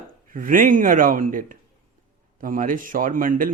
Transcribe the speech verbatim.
ring around it. तो हमारे सौर मंडल